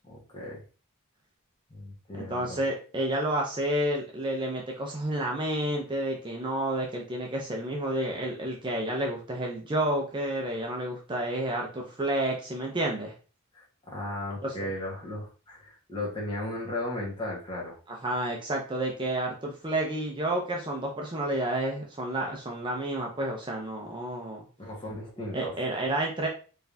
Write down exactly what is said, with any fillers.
Ok, entiendo. Entonces, ella lo hace, le, le mete cosas en la mente de que no, de que él tiene que ser el mismo, de, el, el que a ella le gusta es el Joker, a ella no le gusta es Arthur Fleck, ¿sí me entiendes? Ah, ok, Entonces, lo, lo, lo tenía un enredo mental, claro. ajá, exacto, de que Arthur Fleck y Joker son dos personalidades, son la, son la misma, pues, o sea, no, No son e- distintos. era, era entre